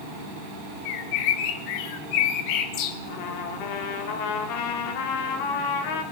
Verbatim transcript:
(no speech)